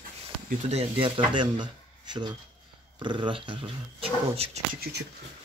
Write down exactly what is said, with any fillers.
Götü de diğer tarafta yanında. Şurada. Çık çık çık çık çık.